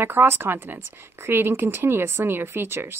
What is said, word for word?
across continents, creating continuous linear features.